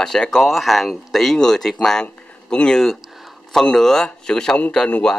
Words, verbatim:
sẽ có hàng tỷ người thiệt mạng, cũng như phần nửa sự sống trên quả